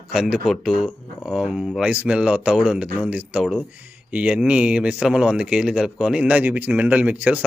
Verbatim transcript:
కందిపొట్టు, rice మిల్లో తౌడు ఉంటుంది, నూనె తీసిన తౌడు, ఇవన్నీ మిశ్రమంలో వంద కేజీలు కలుపుకొని ఇందాక చూపించిన మినరల్ మిక్చర్